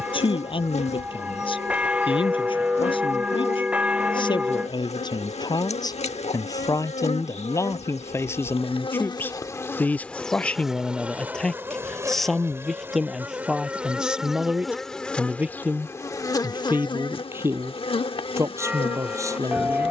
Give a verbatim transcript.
two unnumbered guns, the infantry crossing the bridge, several overturned carts, and frightened and laughing faces among the troops. These, crushing one another, attack some victim and fight and smother it, and the victim, enfeebled or killed, drops from above slowly